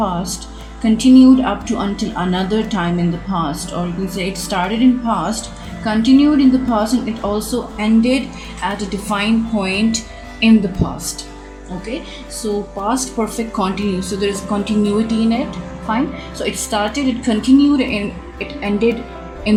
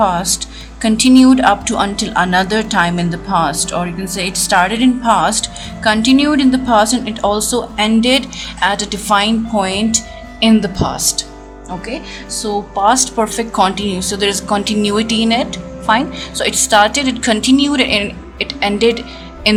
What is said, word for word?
past continued up to until another time in the past, or you can say it started in past, continued in the past, and it also ended at a defined point in the past. Okay, so past perfect continuous, so there is continuity in it. Fine, so it started, it continued, and it ended